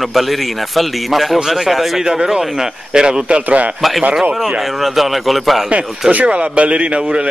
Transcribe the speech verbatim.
Una ballerina fallita, ma fosse una stata Evita Peron era tutt'altra parrocchia. Ma Evita Peron era una donna con le palle. Faceva la ballerina pure lei.